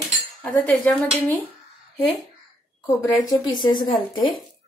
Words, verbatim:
आता त्याच्यामध्ये मी हे खोबऱ्याचे पीसेस घालते।